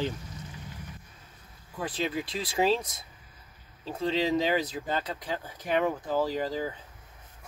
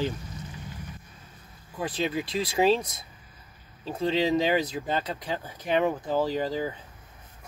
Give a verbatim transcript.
Of course, you have your two screens. Included in there is your backup ca camera with all your other